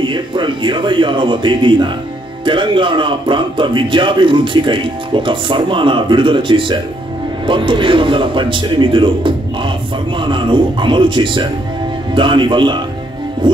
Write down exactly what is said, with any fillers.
April ఇరవై ఆరవ తేదీన తెలంగాణ ప్రాంత విద్యాభివృద్ధికై ఒక ఫర్మానా విడుదల చేశారు. పంతొమ్మిది వందల పద్దెనిమిదిలో ఆ ఫర్మానాను అమలు చేశారు. దానివల్ల